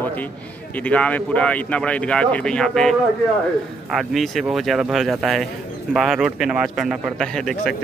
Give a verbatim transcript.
बहुत ही ईदगाह में पूरा इतना बड़ा ईदगाह है, फिर भी यहाँ पे आदमी से बहुत ज़्यादा भर जाता है। बाहर रोड पे नमाज़ पढ़ना पड़ता है, देख सकते हैं।